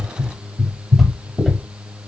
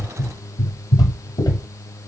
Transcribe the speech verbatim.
(no speech)